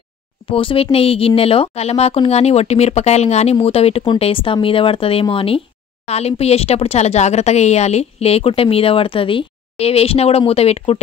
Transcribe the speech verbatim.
పోసిపెట్టిన ఈ గిన్నెలో కలమాకును కానీ ఒట్టిమిరపకాయలు కానీ మూత పెట్టుకుంటే వేస్తాం మీద పడుతుందేమో అని. తాలింపు చేసేటప్పుడు చాలా జాగ్రత్తగా వేయాలి, లేకుంటే మీద పడుతుంది. ఏ వేసినా కూడా మూత పెట్టుకుంటే